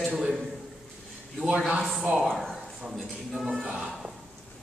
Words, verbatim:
to him, "You are not far from the kingdom of God."